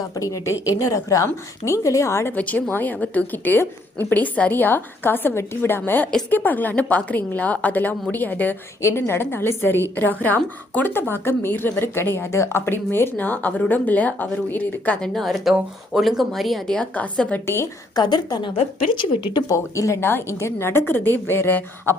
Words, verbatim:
அப்படின்னுட்டு என்ன ரகுராம், நீங்களே ஆளை வச்சு மாயாவை தூக்கிட்டு இப்படி சரியா காசை வெட்டி விடாம எஸ்கேப் ஆகலான்னு பாக்குறீங்களா? அதெல்லாம் முடியாது. என்ன நடந்தாலும் சரி, ரகுராம் கொடுத்த வாக்க மீறவர் கிடையாது. அப்படி மீறினா அவர் உடம்புல அவர் உயிர் இருக்காதுன்னு அர்த்தம். ஒழுங்கு மரியாதையா காசை வெட்டி கதிர் தனாவை பிரிச்சு விட்டுட்டு போ, இல்லைன்னா இங்க நடக்கிறதே வேற.